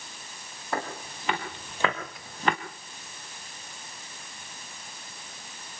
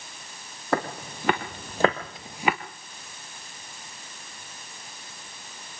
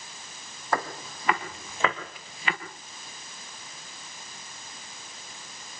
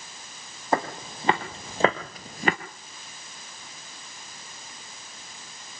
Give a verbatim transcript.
(no speech)